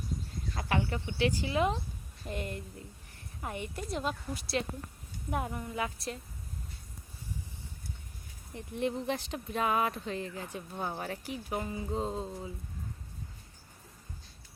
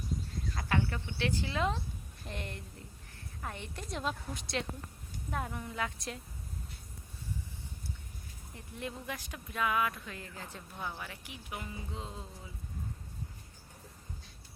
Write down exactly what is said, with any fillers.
আর কালকে ফুটেছিল এই, আর এতে জবা ফুটছে এখন, দারুণ লাগছে। লেবু গাছটা বিরাট হয়ে গেছে, বাবারে কি জঙ্গল।